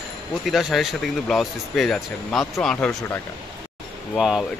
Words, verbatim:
প্রতিটা শাড়ির সাথে কিন্তু ব্লাউজ পিস পেয়ে যাচ্ছেন মাত্র আঠারোশো টাকা। ওয়াও,